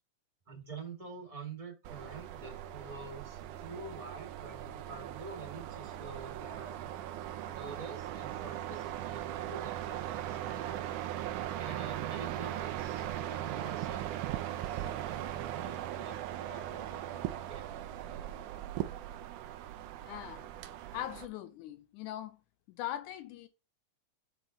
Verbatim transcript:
A gentle undercurrent that flows through life when we are willing to slow down, notice, and participate in its vastness. And in this honest embrace, life begins. Ah, absolutely. You know, that idea